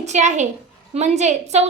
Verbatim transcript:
आहे म्हणजे चौ